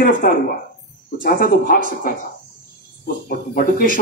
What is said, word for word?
गिरफ्तार हुआ, वो चाहता तो भाग सकता था। उस बटुकेश्वर